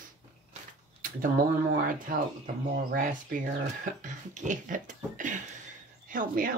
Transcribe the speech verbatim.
The more and more I talk, the more raspier I get. Help me out.